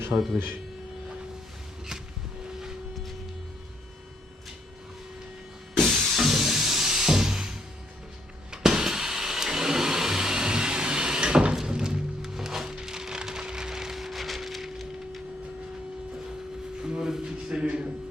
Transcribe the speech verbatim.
সাঁত্রিশ। Şunları fixleyelim.